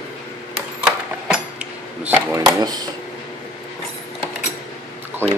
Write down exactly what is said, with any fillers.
Miscellaneous. Clean